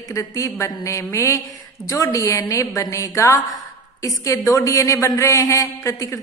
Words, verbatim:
कृति बनने में जो डीएनए बनेगा, इसके दो डीएनए बन रहे हैं प्रतिकृति